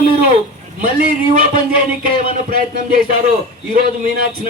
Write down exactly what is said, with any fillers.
మీరు మళ్ళీ రీఓపెన్ చేయడానికి ఏమైనా ప్రయత్నం చేశారో ఈ రోజు మీనాక్షి